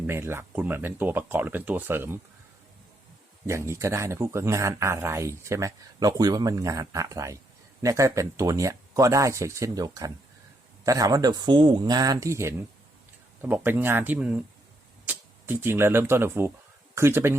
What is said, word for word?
เมนหลักคุณเหมือนเป็นตัวประกอบหรือเป็นตัวเสริมอย่างนี้ก็ได้นะพูดกับงานอะไรใช่ไหมเราคุยว่ามันงานอะไรเนี่ยก็เป็นตัวเนี้ยก็ได้เช็คเช่นเดียวกันแต่ถามว่า the full งานที่เห็นเราบอกเป็นงานที่มันจริงๆเลยเริ่มต้น the full คือจะเป็น